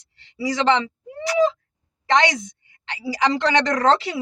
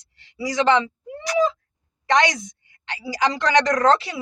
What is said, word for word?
Nie so ba, guys, I'm gonna be rocking